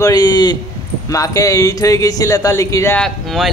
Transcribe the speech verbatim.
কৰি মাকে এৰি থৈ গৈছিল এটা লিকিৰাক মই